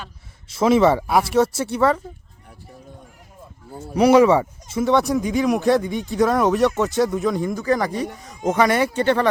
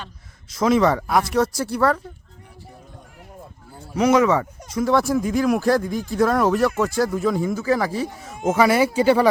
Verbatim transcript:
শনিবার। আজকে হচ্ছে কি বার? মঙ্গলবার। শুনতে পাচ্ছেন দিদির মুখে, দিদি কি ধরনের অভিযোগ করছে দুজন হিন্দুকে নাকি ওখানে কেটে ফেলা